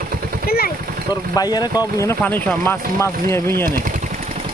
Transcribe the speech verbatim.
তোর বাইরে কব এখানে পানি সব মাছ মাছ নিয়ে বিয়ে নে